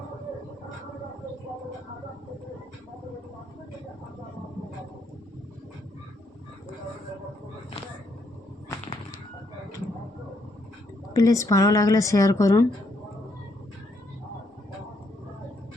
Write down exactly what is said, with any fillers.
Please ভালো লাগলে share করুন।